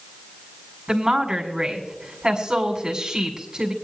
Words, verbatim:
The modern wraith has sold his sheep to the